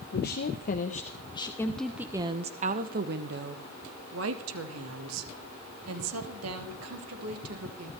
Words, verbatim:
When she had finished, she emptied the ends out of the window, wiped her hands, and settled down comfortably to her paper.